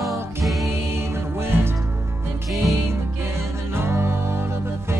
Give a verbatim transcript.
Came and went, then came again, and all of the things